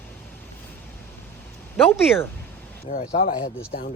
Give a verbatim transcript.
No beer. There, I thought I had this down.